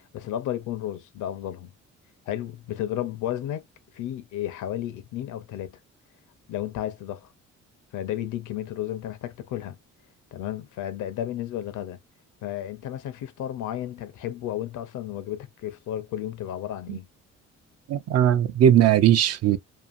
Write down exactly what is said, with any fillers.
بس الافضل يكون رز، ده افضلهم. حلو، بتضرب وزنك في إيه، حوالي اتنين او تلاتة لو انت عايز تضخم. فده بيديك كمية الرز اللي انت محتاج تاكلها. تمام، فده ده بالنسبة للغدا. فانت مثلا في فطار معين انت بتحبه، او انت اصلا وجبتك الفطار كل يوم تبقى عبارة عن ايه؟ آه، جبنة قريش،